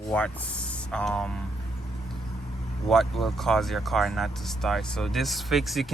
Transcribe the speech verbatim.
what's um what will cause your car not to start. So this fix you can